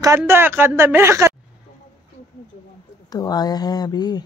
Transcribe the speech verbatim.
कंधा है कंधा मेरा कंधा। तो आया है अभी